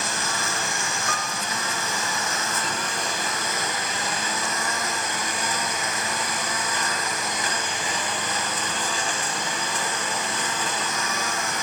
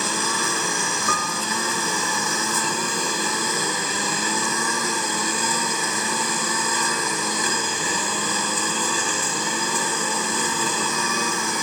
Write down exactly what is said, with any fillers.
(no speech)